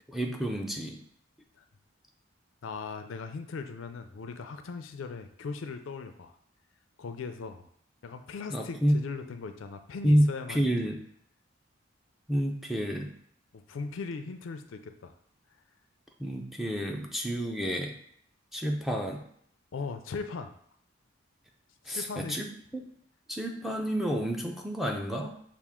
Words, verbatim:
에이 사 용지. 나 내가 힌트를 주면은 우리가 학창 시절에 교실을 떠올려 봐. 거기에서 약간 나 플라스틱 분, 재질로 된 거 있잖아. 펜이 있어야만 이렇게. 분필, 분필, 뭐 분필이 힌트일 수도 있겠다. 분필, 지우개, 칠판. 어, 칠판. 야, 칠판이 칠, 칠판이면 엄청 큰 거 아닌가?